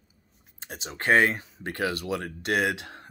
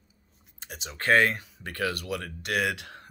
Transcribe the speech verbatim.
It's okay, because what it did,